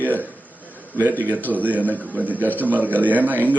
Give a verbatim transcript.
வேட்டி கட்டுறது எனக்கு கொஞ்சம் கஷ்டமா இருக்காது. ஏன்னா எங்க